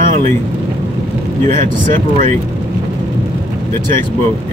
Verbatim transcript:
Finally, you had to separate the textbook